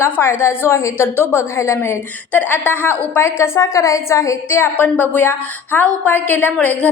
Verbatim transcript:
फायदा जो आहे तर तो बघायला मिळेल. तर आता हा उपाय कसा करायचा आहे ते आपण बघूया. हा उपाय केल्यामुळे